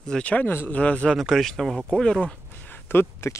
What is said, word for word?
звичайно, зелено-коричневого кольору. Тут такі